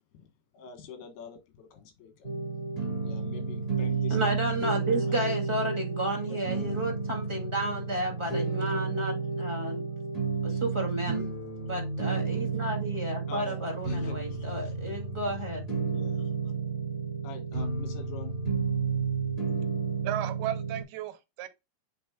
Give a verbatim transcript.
uh, so that the other people can speak. And, yeah, maybe bring this. And I don't know. This guy is already gone here. He wrote something down there, but I'm not uh, a Superman. But uh, he's not here. Part oh. of Arun anyway. So uh, go ahead. Yeah. All right, uh, Mister Drone. Yeah. Well, thank you. Thank.